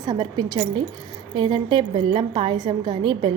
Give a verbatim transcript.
సమర్పించండి. లేదంటే బెల్లం పాయసం కానీ బెల్లం